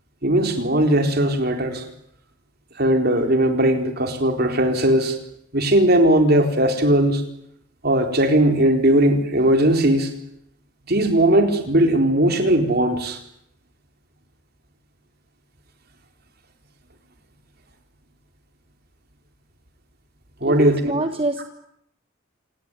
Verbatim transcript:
Even small gestures matters, and uh, remembering the customer preferences, wishing them on their festivals, or checking in during emergencies. These moments build emotional bonds. What do you Even think? small gestures